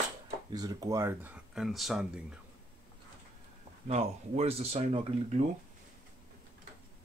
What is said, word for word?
is required, and sanding. Now, where is the cyanoacrylic glue?